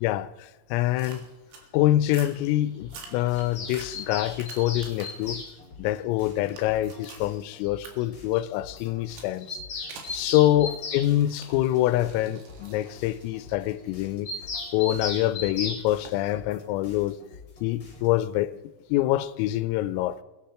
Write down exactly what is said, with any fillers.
Yeah, and coincidentally, uh, this guy he told his nephew that oh that guy is from your school. He was asking me stamps. So in school, what happened? Next day he started teasing me. Oh, now you're begging for stamp and all those. He, he was be- he was teasing me a lot.